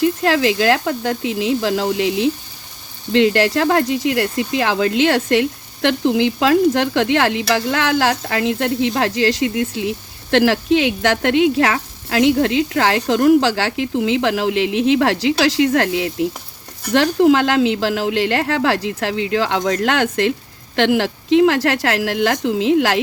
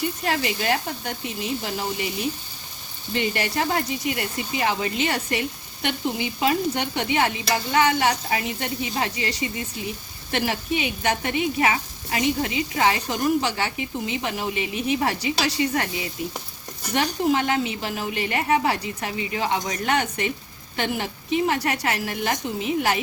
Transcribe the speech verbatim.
तीच ह्या वेगळ्या पद्धतीने बनवलेली बिरड्याच्या भाजीची रेसिपी आवडली असेल तर तुम्ही पण जर कधी अलिबागला आलात आणि जर ही भाजी अशी दिसली तर नक्की एकदा तरी घ्या आणि घरी ट्राय करून बघा की तुम्ही बनवलेली ही भाजी कशी झाली आहे ती। जर तुम्हाला मी बनवलेल्या ह्या भाजीचा व्हिडिओ आवडला असेल तर नक्की माझ्या चॅनलला तुम्ही लाईक